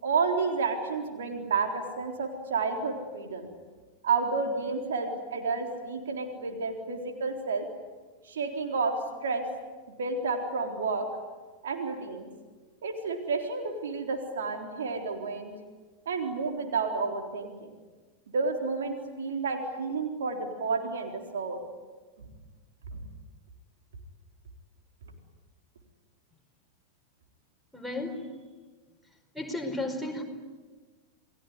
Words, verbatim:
All these actions bring back a sense of childhood freedom. Outdoor games help adults reconnect with their physical self, shaking off stress built up from work and routines. It's refreshing to feel the sun, hear the wind, and move without overthinking. Those moments feel like healing for the body and the soul. Well, it's interesting